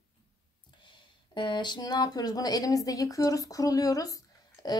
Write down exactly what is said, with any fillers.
Ee, şimdi ne yapıyoruz? Bunu elimizde yıkıyoruz, kuruluyoruz. Ee,